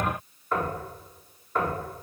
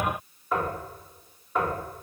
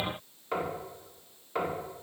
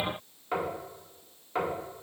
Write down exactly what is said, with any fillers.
(no speech)